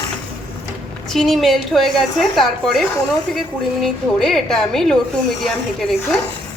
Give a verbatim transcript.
চিনি মেল্ট হয়ে গেছে। তারপরে পনেরো থেকে কুড়ি মিনিট ধরে এটা আমি লো টু মিডিয়াম হিটে রেখে